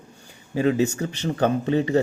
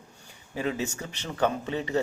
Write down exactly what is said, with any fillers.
మీరు డిస్క్రిప్షన్ కంప్లీట్గా